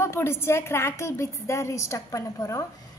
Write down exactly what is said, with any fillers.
பிடிச்ச crackle bits தான் restock பண்ண போகிறோம்.